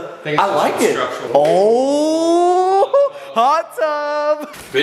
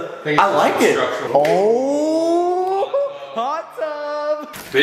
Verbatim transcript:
I like it. Oh, hot tub.